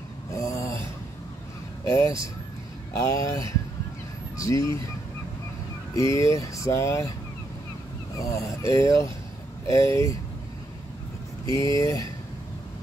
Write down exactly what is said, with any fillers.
Uh, S I G N sign uh, L A N